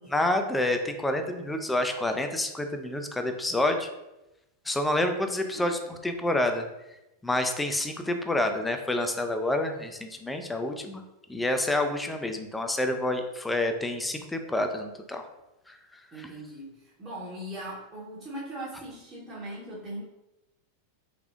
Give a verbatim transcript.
Nada, é, tem quarenta minutos, eu acho, quarenta, cinquenta minutos cada episódio. Só não lembro quantos episódios por temporada. Mas tem cinco temporadas, né? Foi lançada agora, recentemente, a última. E essa é a última mesmo. Então a série vai, foi- é, tem cinco temporadas no total. Entendi. Bom, e a última que eu assisti também, que eu terminei.